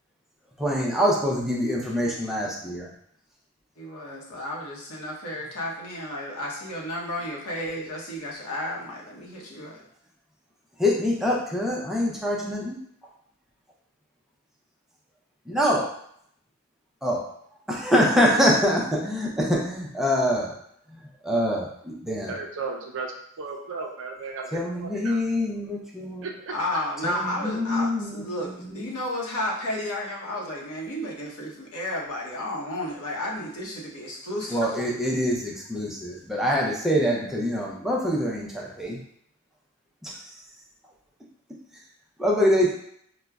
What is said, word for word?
Plain, I was supposed to give you information last year. He was. So I was just sitting up here tapping in. Like, I see your number on your page. I see you got your eye. I'm like, let me hit you up. Hit me up, cuz. I ain't charging nothing. No. Oh. uh, uh, damn. Tell me what you want. Oh, no, I was, I was, look, you know what's how petty I am? I was like, man, you making it free from everybody. I don't want it. Like, I need this shit to be exclusive. Well, it, it is exclusive. But I had to say that because, you know, motherfuckers don't even try to pay. Motherfuckers, they,